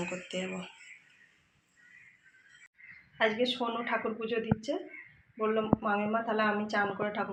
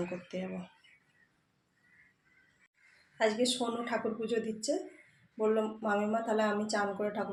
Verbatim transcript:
করতে যাবো। আজকে সোনু ঠাকুর পুজো দিচ্ছে, বললাম মামিমা তাহলে আমি চান করে ঠাকুর